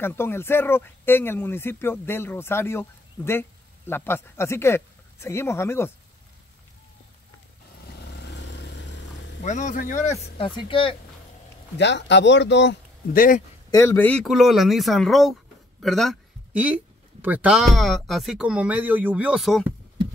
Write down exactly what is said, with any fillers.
Cantón El Cerro, en el municipio del Rosario de La Paz. Así que seguimos, amigos. Bueno, señores, así que ya a bordo de el vehículo, la Nissan Rogue, ¿verdad? Y pues está así como medio lluvioso,